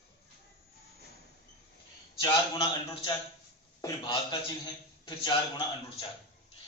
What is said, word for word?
चार गुना under root चार, फिर भाग का चिन्ह है, फिर चार गुना अंडर रूट चार।